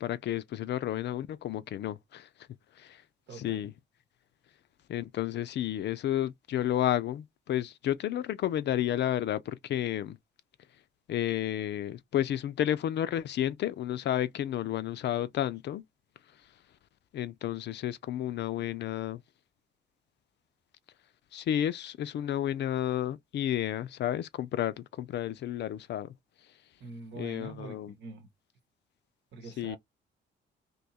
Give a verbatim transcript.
para que después se lo roben a uno, como que no. Total. Sí, entonces sí, eso yo lo hago. Pues yo te lo recomendaría, la verdad, porque eh, pues si es un teléfono reciente, uno sabe que no lo han usado tanto, entonces es como una buena, sí, es, es una buena idea, ¿sabes? Comprar, comprar el celular usado. Mm, Eh, Bueno, ah, porque, porque está, sí,